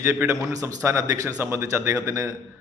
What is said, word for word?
B J പിയുടെ മുൻ സംസ്ഥാന അധ്യക്ഷനെ സംബന്ധിച്ച് അദ്ദേഹത്തിന്